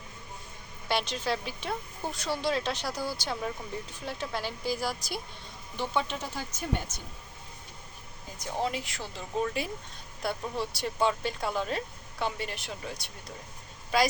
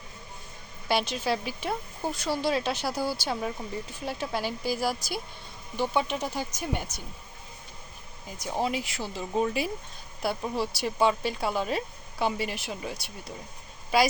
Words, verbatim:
প্যান্টের ফ্যাব্রিকটা খুব সুন্দর, এটার সাথে হচ্ছে আমরা এরকম বিউটিফুল একটা প্যানেল পেয়ে যাচ্ছি। দোপাট্টাটা থাকছে ম্যাচিং, এই যে অনেক সুন্দর গোল্ডেন, তারপর হচ্ছে পার্পল কালারের কম্বিনেশন রয়েছে ভিতরে। প্রাইস